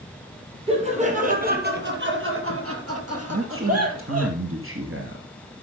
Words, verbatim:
Actually, I am the chair.